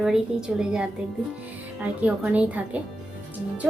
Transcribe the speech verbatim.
বাড়িতেই চলে যায় অর্ধেক দিন আর কি, ওখানেই থাকে।